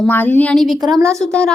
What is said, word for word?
मालिनी आणि विक्रमला सुद्धा